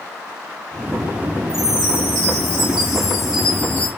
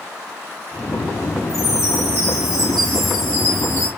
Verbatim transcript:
(no speech)